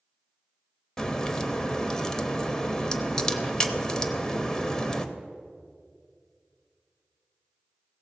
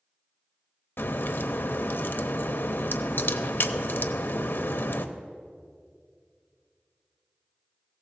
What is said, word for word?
(no speech)